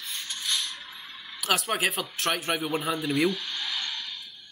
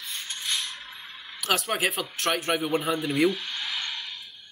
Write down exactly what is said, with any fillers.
That's what I get for trying to drive with one hand on the wheel.